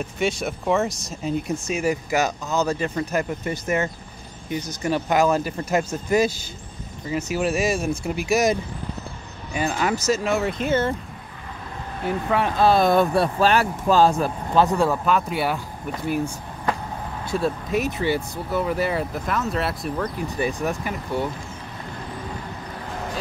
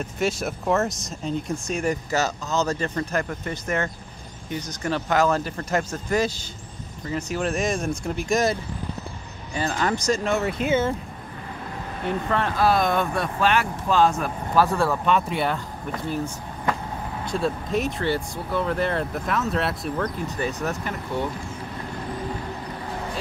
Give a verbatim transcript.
Fish, of course, and you can see they've got all the different type of fish there. He's just gonna pile on different types of fish. We're gonna see what it is, and it's gonna be good. And I'm sitting over here in front of the Flag Plaza, Plaza de la Patria, which means to the Patriots. We'll go over there. The fountains are actually working today, so that's kind of cool.